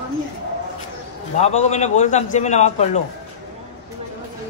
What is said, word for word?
पापा को मैंने बोलता हमसे मैं नमाज पढ़ लो।